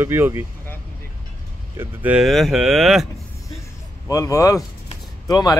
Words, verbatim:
भी होगी। बोल बोल तो हमारे